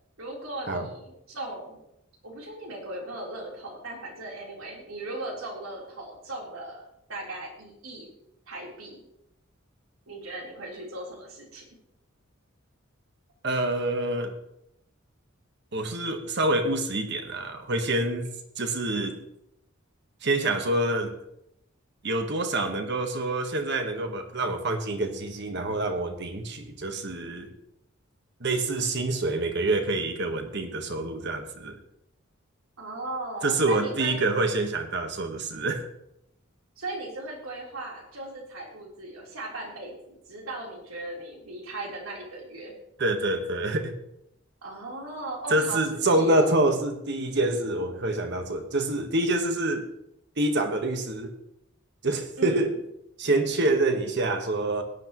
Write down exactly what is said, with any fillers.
如果好，你中，我不确定美国有没有乐透，但反正 anyway，你如果中乐透，中了大概一亿台币，你觉得你会去做什么事情？呃，我是稍微务实一点啊，会先就是先想说有多少能够说现在能够把让我放进一个基金，然后让我领取就是类似薪水，每个月可以一个稳定的收入这样子。这哦，是我第一那你会，个会先想到说的事。所以你是会规划，就是财富自由下半辈子，直到你觉得你离开的那一个月。对对对，哦，哦，这好是中乐实际透是第一件事我会想到做，就是第一件事是第一找个律师，就嗯，是先确认一下说。